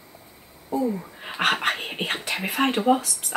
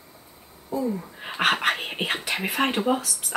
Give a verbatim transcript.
Oh, I, I, I'm terrified of wasps.